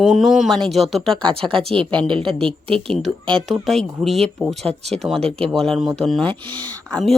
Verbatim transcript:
কোনো মানে যতটা কাছাকাছি এই প্যান্ডেলটা দেখতে, কিন্তু এতটাই ঘুরিয়ে পৌঁছাচ্ছে তোমাদেরকে বলার মতন নয়। আমিও